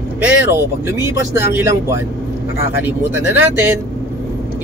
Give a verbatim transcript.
Pero pag lumipas na ang ilang buwan, nakakalimutan na natin